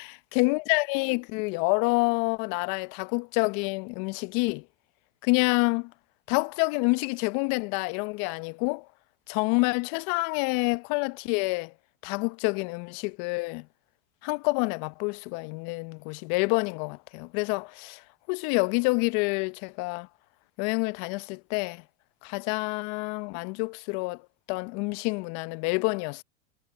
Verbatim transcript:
굉장히 그 여러 나라의 다국적인 음식이 그냥 다국적인 음식이 제공된다 이런 게 아니고 정말 최상의 퀄리티의 다국적인 음식을 한꺼번에 맛볼 수가 있는 곳이 멜번인 것 같아요. 그래서 호주 여기저기를 제가 여행을 다녔을 때 가장 만족스러웠던 음식 문화는 멜번이었어요.